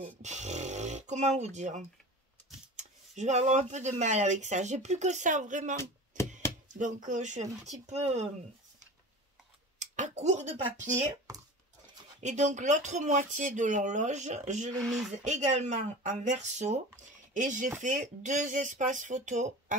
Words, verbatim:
Pff, comment vous dire? Je vais avoir un peu de mal avec ça. J'ai plus que ça, vraiment. Donc, euh, je suis un petit peu euh, à court de papier. Et donc, l'autre moitié de l'horloge, je l'ai mise également en verso. Et j'ai fait deux espaces photos